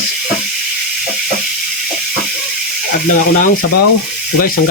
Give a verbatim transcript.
Add lang ako ng sabaw. So guys, hanggang